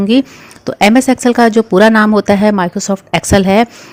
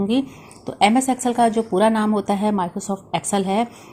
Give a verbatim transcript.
तो M S Excel का जो पूरा नाम होता है माइक्रोसॉफ्ट एक्सेल है।